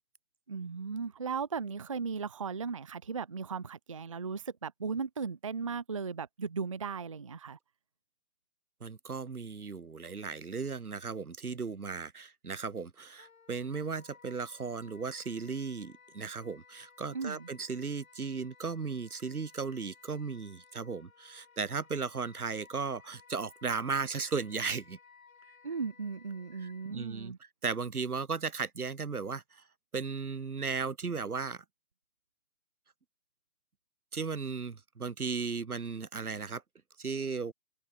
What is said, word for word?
อืมแล้วแบบนี้เคยมีละครเรื่องไหนคะที่แบบมีความขัดแย้งแล้วรู้สึกแบบอุ๊ยมันตื่นเต้นมากเลยแบบหยุดดูไม่ได้อะไรอย่างเงี้ยค่ะมันก็มีอยู่หลายๆเรื่องนะครับผมที่ดูมานะครับผมเป็นไม่ว่าจะเป็นละครหรือว่าซีรีส์นะครับผมก็อืมถ้าเป็นซีรีส์จีนก็มีซีรีส์เกาหลีก็มีครับผมแต่ถ้าเป็นละครไทยก็จะออก drama เสียส่วนใหญ่ อืมอืมๆๆๆแต่บางทีมันก็จะขัดแย้งกันแบบว่าเป็นแนวที่แบบว่าที่มันบางทีมันอะไรล่ะครับที่